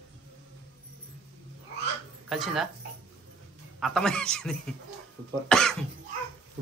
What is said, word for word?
కలిసిందా అత్తమ్మ వేసింది సూపర్